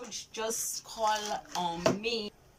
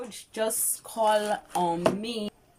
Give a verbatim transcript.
just call on me